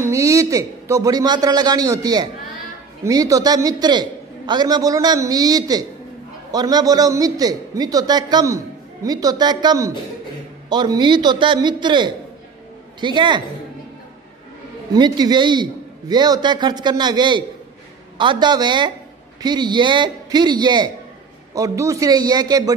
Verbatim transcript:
मीत तो बड़ी मात्रा लगानी होती है। मीत होता है मित्र। अगर मैं बोलूँ ना मीत और मैं बोला मित, मित होता है कम, मित होता है कम और मीत होता है मित्र। ठीक है। मित व्ययी, व्यय होता है खर्च करना, व्यय। आधा व्यय, फिर ये, फिर ये और दूसरे ये के